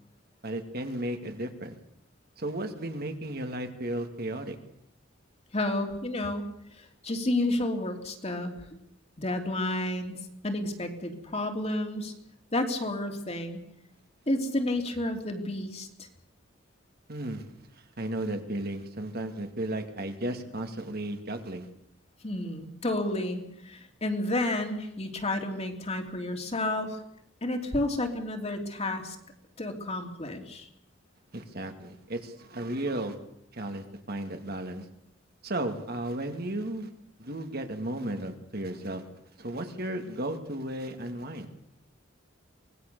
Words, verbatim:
but it can make a difference. So, what's been making your life feel chaotic? Oh, you know, just the usual work stuff, deadlines, unexpected problems, that sort of thing. It's the nature of the beast. Hmm, I know that feeling. Sometimes I feel like I just constantly juggling. Hmm, totally. And then you try to make time for yourself, and it feels like another task to accomplish. Exactly. It's a real challenge to find that balance. So, uh, when you do get a moment of, to yourself, so what's your go-to way unwind?